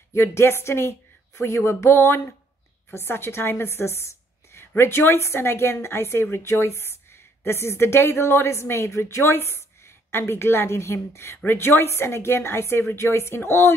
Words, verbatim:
your destiny, for you were born for such a time as this. Rejoice, and again I say rejoice. This is the day the Lord has made. Rejoice and be glad in him. Rejoice, and again I say rejoice in all